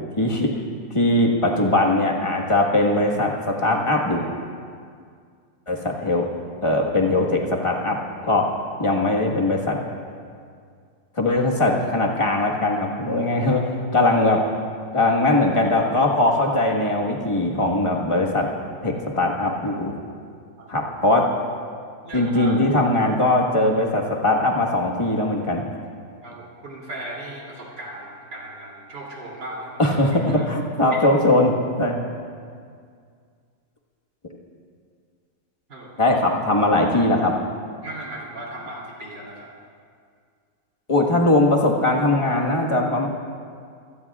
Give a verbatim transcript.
ที่ที่ปัจจุบันเนี่ยอาจจะเป็นบริษัทสตาร์ทอัพหรือบริษัทเฮลเอ่อเป็นเฮลเทคสตาร์ทอัพก็ยังไม่ได้เป็นบริษัทบริษัทขนาดกลางแล้วกันครับยังไงกำลังแบบกำลังนั่นเหมือนกันแต่ก็พอเข้าใจแนววิธีของแบบบริษัทเทคสตาร์ทอัพอยู่ครับเพราะจริงๆที่ทำงานก็เจอบริษัทสตาร์ทอัพมาสองที่แล้วเหมือนกันคุณแฟร์นี่ประสบการณ์การงานโชคโชนมากครับโชคโชนใช่ครับทำมาหลายที่แล้วครับนั่นหมายถึงว่าทำมากี่ปีแล้วนะครับโอ้ถ้ารวมประสบการณ์ทำงานน่าจะประมาณ